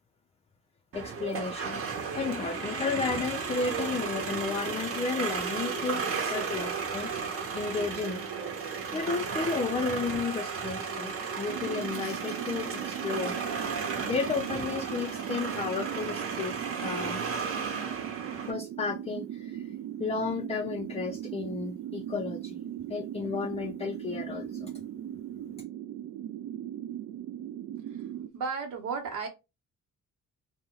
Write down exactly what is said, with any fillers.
explanation. And botanical gardens create an environment where learning is effortless and engaging. You don't feel overwhelming or stressful. You feel invited to explore. That openness makes them powerful space uh, for sparking long-term interest in ecology and environmental care also. But what I